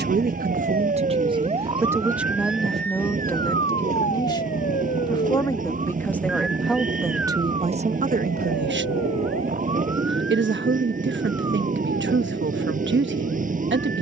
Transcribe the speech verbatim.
really conform to choosing, but to which men have no direct inclination, performing them because they are impelled thereto by some other inclination. It is a wholly different thing to be truthful from duty, and to be